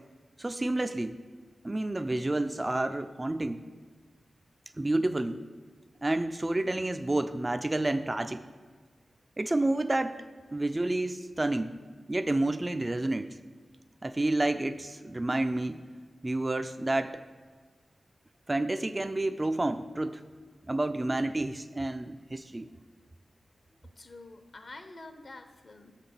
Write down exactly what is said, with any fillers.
so seamlessly. I mean, the visuals are haunting, beautiful, and storytelling is both magical and tragic. It's a movie that visually is stunning, yet emotionally resonates. I feel like it's remind me viewers that fantasy can be profound truth about humanity his- and history. True, I love that film.